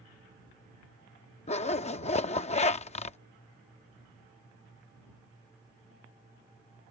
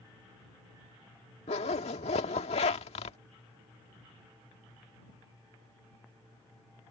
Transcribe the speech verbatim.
(no speech)